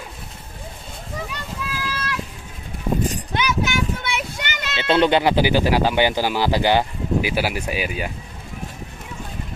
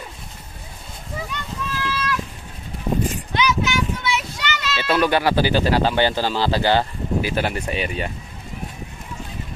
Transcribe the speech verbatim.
Itong lugar na to dito tinatambayan to ng mga taga dito lang din sa area.